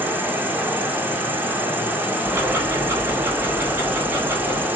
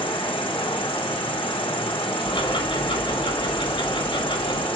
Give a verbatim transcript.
(no speech)